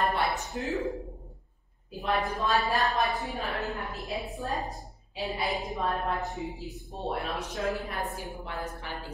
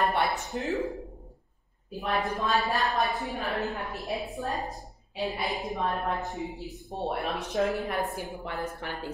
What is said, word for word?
by two. If I divide that by two, then I only have the x left, and eight divided by two gives four. And I'll be showing you how to simplify those kind of things.